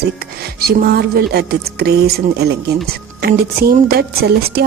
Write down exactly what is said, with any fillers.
She marveled at its grace and elegance, and it seemed that Celestia